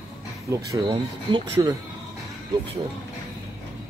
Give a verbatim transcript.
luxury ones. Luxury. Luxury.